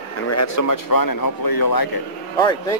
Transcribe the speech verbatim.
And we had so much fun, and hopefully you'll like it. All right, thank you.